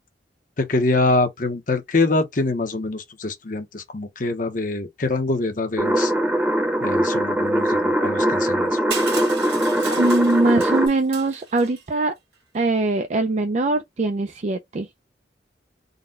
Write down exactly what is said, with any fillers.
Te quería preguntar, ¿qué edad tienen más o menos tus estudiantes? ¿Como qué edad de, qué rango de edades eh, son los niños de lo- en los que enseñas? Mm, Más o menos, ahorita eh, el menor tiene siete